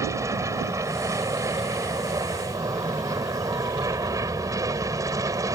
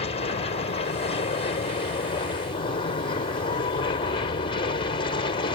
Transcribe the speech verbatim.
(no speech)